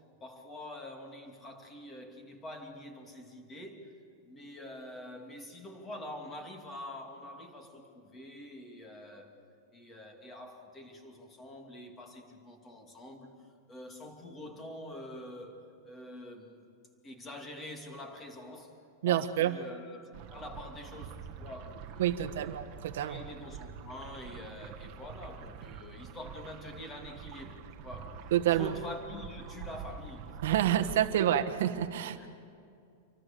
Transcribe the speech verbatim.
Parfois, euh, on est une fratrie euh, qui n'est pas alignée dans ses idées, mais, euh, mais sinon, voilà, on arrive à, on arrive à se retrouver et, euh, et, euh, et à affronter les choses ensemble et passer du bon temps ensemble, euh, sans pour autant euh, euh, exagérer sur la présence. Bien Parce sûr. que euh, faut faire la part des choses, tu vois. Oui, totalement, totalement. On est dans son coin et, euh, et voilà, donc, euh, histoire de maintenir un équilibre. Voilà. Trop de Totalement. famille tue la famille. Ça, c'est vrai.